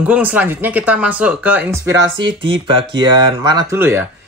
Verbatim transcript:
Punggung selanjutnya kita masuk ke inspirasi di bagian mana dulu ya?